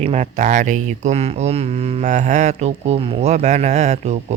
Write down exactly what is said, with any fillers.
حرمت عليكم أمهاتكم وبناتكم